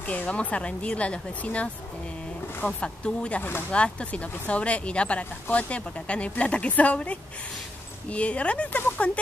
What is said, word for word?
que vamos a rendirle a los vecinos eh, con facturas de los gastos, y lo que sobre irá para Cascote, porque acá no hay plata que sobre. Y realmente estamos contentos.